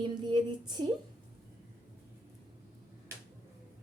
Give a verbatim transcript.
ডিম দিয়ে দিচ্ছি।